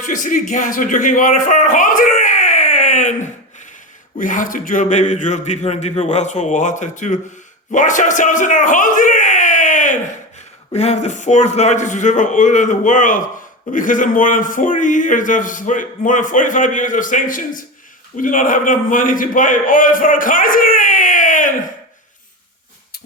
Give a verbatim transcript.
electricity, gas, or drinking water for our homes in Iran. We have to drill, maybe drill deeper and deeper wells for water to wash ourselves in our homes in Iran. We have the fourth largest reserve of oil in the world, but because of more than forty years of more than forty-five years of sanctions, we do not have enough money to buy oil for our cars in Iran.